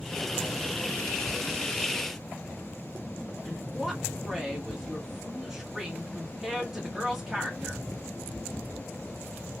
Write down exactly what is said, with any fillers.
What, pray, was your foolish ring compared to the girl's character?